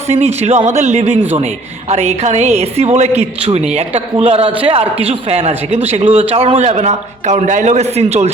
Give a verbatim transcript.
সিনি ছিল আমাদের লিভিং জোনে। আর এখানে এসি বলে কিচ্ছুই নেই, একটা কুলার আছে আর কিছু ফ্যান আছে, কিন্তু সেগুলো তো চালানো যাবে না কারণ ডায়লগের সিন চলছে।